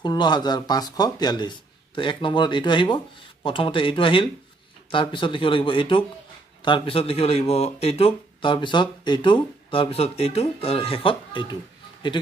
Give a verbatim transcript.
ষোল্ল হাজাৰ পাঁচশ তিয়াল্লিছ তো এক নম্বৰত এইটো আহিব প্ৰথমতে এইটো আহিল তাৰ পিছত লিখিব লাগিব এইটোক তাৰ পিছত লিখিব লাগিব এইটোক তাৰ পিছত এইটো তাৰ পিছত এইটো তাৰ শেষত এইটো